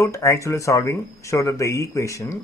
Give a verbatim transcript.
Actually solving, show that the equation